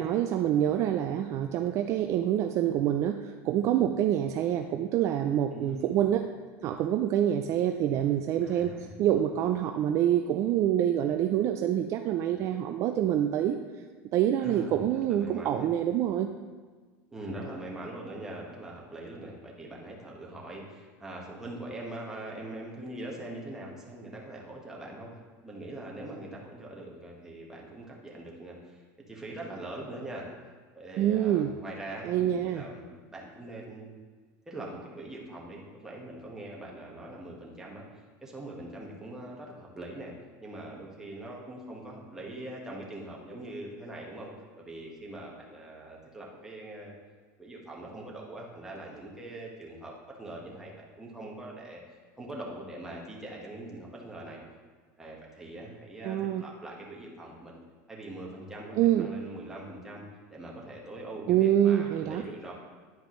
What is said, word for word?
nói xong mình nhớ ra là họ trong cái cái em hướng đạo sinh của mình á cũng có một cái nhà xe, cũng tức là một phụ huynh á, họ cũng có một cái nhà xe, thì để mình xem thêm ví dụ mà con họ mà đi cũng đi gọi là đi hướng đạo sinh thì chắc là may ra họ bớt cho mình tí tí đó thì À, cũng rất là may cũng mắn. ổn nè. Đúng rồi. Ừm, rất là may mắn luôn đó nha, rất là hợp lý luôn này. Vậy thì bạn hãy thử hỏi, à, phụ huynh của em, a, ha, em em thiếu nhi đó xem như thế nào, xem người ta có thể hỗ trợ bạn hông. Mình nghĩ là nếu mà người ta hỗ trợ được, ờ, thì bạn cũng cắt giảm được, ờ, cái chi phí rất là lớn luôn đó nha. Vậy thì, à, Ừm, ngoài ra á, hay thì mình nghĩ nha. là bạn cũng nên thiết lập một cái quỹ dự phòng đi. Lúc nãy mình có nghe bạn, à, nói là mười phần trăm á, cái số mười phần trăm thì cũng, ơ, rất là hợp lý nè, nhưng mà đôi khi nó cũng không có hợp lý á trong cái trường hợp giống như thế này, đúng hông? Bởi vì khi mà bạn, à, thiết lập một cái, a, quỹ dự phòng nó không có đủ á, thành ra là những cái trường hợp bất ngờ như này bạn cũng không có để không có đủ để mà chi trả cho những trường hợp bất ngờ này. À, vậy thì á, hãy, Ờ. a, thiết lập lại cái quỹ dự phòng của mình, thay vì mười phần trăm có thể tăng Ừm. lên mười lăm phần trăm để mà có thể tối ưu cái việc Ừm, mà hay xử lý đó. rủi ro.